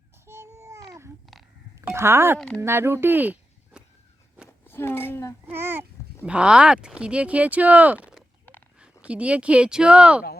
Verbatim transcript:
ভাত না রুটি? ভাত। কি দিয়ে খেয়েছো? কি দিয়ে খেয়েছো?